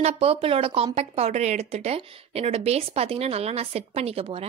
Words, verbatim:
நான் பர்பிளோட compact powder எடுத்துட்டு என்னோட பேஸ் பார்த்தீங்கன்னா நல்லா நான் செட் பண்ணிக்க போகிறேன்.